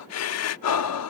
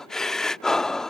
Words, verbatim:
(no speech)